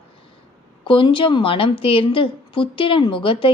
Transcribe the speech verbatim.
கொஞ்சம் மனம் தேர்ந்து புத்திரன் முகத்தை